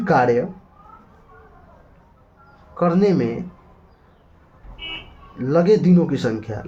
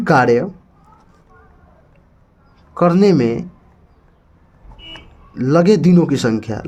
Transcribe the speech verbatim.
कार्य करने में लगे दिनों की संख्या